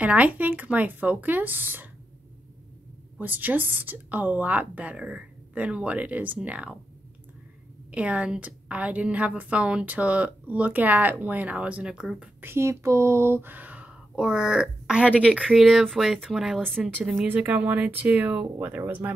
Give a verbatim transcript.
And I think my focus was just a lot better than what it is now. And I didn't have a phone to look at when I was in a group of people, or I had to get creative with when I listened to the music I wanted to, whether it was my